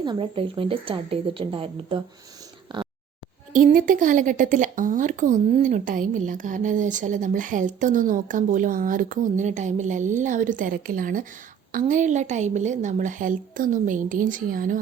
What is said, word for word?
നമ്മുടെ treatment start ചെയ്തിട്ടുണ്ടായിരുന്നു കേട്ടോ. ഇന്നത്തെ കാലഘട്ടത്തിൽ ആർക്കും ഒന്നിനും ടൈമില്ല. കാരണം എന്താ വെച്ചാൽ നമ്മൾ ഹെൽത്ത് ഒന്ന് നോക്കാൻ പോലും ആർക്കും ഒന്നിനും ടൈമില്ല. എല്ലാവരും തിരക്കിലാണ്. അങ്ങനെയുള്ള ടൈമിൽ നമ്മൾ ഹെൽത്ത് ഒന്ന് മെയിൻറ്റെയിൻ ചെയ്യാനോ